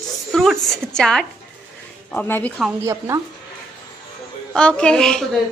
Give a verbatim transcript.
Fruits चाट और मैं भी खाऊंगी अपना। Okay okay.